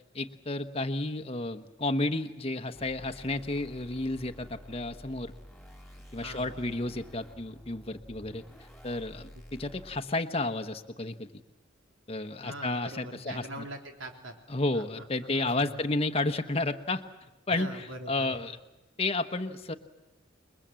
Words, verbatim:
एकतर काही अ, कॉमेडी जे हसाय हसण्याचे रील्स येतात आपल्या समोर किंवा हां, शॉर्ट व्हिडिओज येतात YouTubeवरती वगैरे. तर अ, त्याच्यात एक हसायचा आवाज असतो कधी-कधी. तर असा हां, अशा बरोबर. तसे हसणं बॅकग्राऊंडला ते टाकतात. हां, हो, तर ते आवाज तर मी नाही काढू शकणार आत्ता. पण हां, अ, बरोबर. ते आपण स